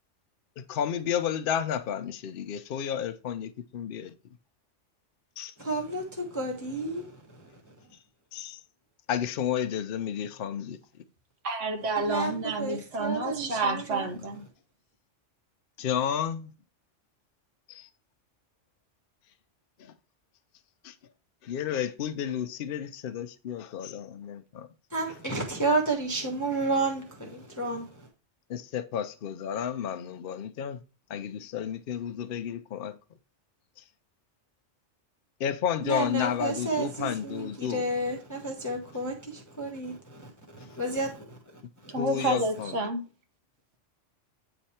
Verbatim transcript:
کامی بیا بالا، ده نفر میشه دیگه، تو یا عرفان یکیتون بیاید دیگه. پابلو تو گادی؟ اگه شما اجازه میدی خانم لیتی. اردلان نمیتانا شهروندن. جان یه رگول به لوسی بدید صداش بیاد بالا. نمیتونم. هم اختیار داری شما ران کنید. ران. سپاسگزارم، ممنون بانی جان. اگه دوست داری میتونی روزو بگیری کمک کن. عرفان جان نود و دو پنجاه و دو نفس جان کمکش کنید. وضعیت تو حالتشم